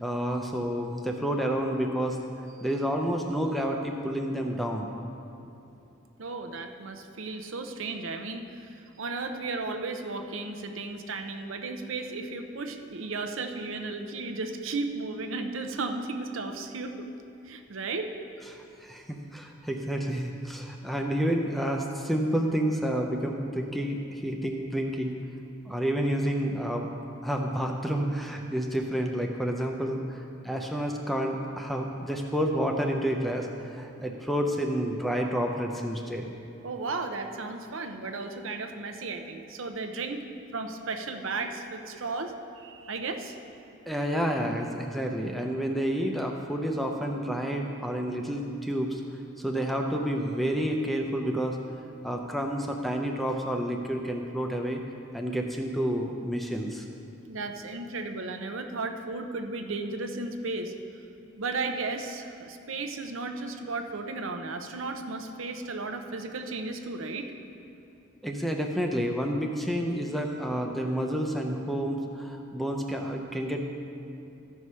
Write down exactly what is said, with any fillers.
Uh, so they float around because there is almost no gravity pulling them down. Oh, that must feel so strange. I mean, on Earth we are always walking, sitting, standing, but in space, if you push yourself even a little, you just keep moving until something stops you, right? Exactly. And even uh, simple things uh, become tricky, heating, drinking, or even using uh, a bathroom is different. Like, for example, astronauts can't have just pour water into a glass, it floats in dry droplets instead. Oh wow, that sounds fun, but also kind of messy, I think. So they drink from special bags with straws, I guess? Yeah, yeah, yeah, ex- exactly. And when they eat, uh, food is often dried or in little tubes, so they have to be very careful because uh, crumbs or tiny drops or liquid can float away and gets into machines. That's incredible. I never thought food could be dangerous in space. But I guess space is not just about floating around. Astronauts must face a lot of physical changes too, right? Exactly, definitely. One big change is that uh, their muscles and bones bones can, can get